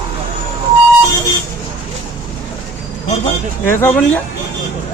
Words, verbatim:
ऐसा बन गया।